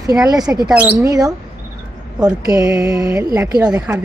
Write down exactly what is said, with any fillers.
Al final les he quitado el nido porque la quiero dejar